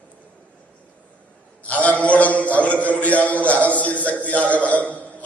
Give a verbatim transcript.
அதன் மூலம் தவிர்க்க முடியாத ஒரு அரசியல் சக்தியாக வளரும்.